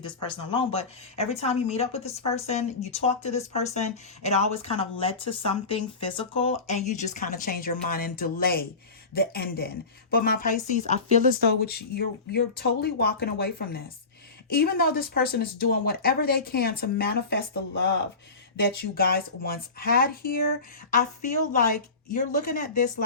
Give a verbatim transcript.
this person alone. But every time you meet up with this person, you talk to this person, it always kind of led to something physical, and you just kind of change your mind and delay the ending. But my Pisces, I feel as though which you're you're totally walking away from this. Even though this person is doing whatever they can to manifest the love that you guys once had here, I feel like you're looking at this like